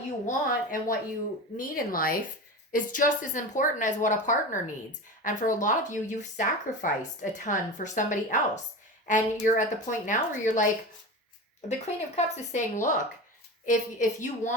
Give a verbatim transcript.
you want and what you need in life is just as important as what a partner needs. And for a lot of you, you've sacrificed a ton for somebody else. And you're at the point now where you're like, the Queen of Cups is saying, look, if if you want